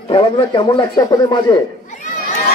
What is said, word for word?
খেলাধুলা কেমন লাগছে আপনাদের মাঝে?